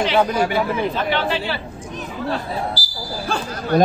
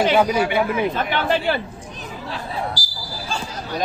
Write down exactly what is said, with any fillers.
Kabili, kabili. Saan ka agad yun?